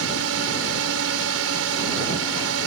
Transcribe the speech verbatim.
(no speech)